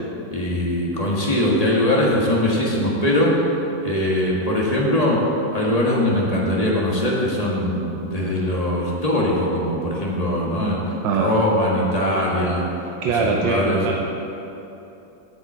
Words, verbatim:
y coincido que hay lugares que son bellísimos, pero, eh, por ejemplo, hay lugares donde me encantaría conocer que son desde lo histórico, como por ejemplo, ¿no? Ah. Roma, en Italia. Claro, claro, claro.